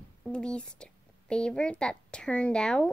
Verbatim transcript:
least favorite that turned out.